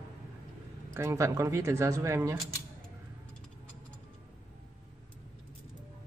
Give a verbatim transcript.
Các anh vặn con vít để ra giúp em nhé.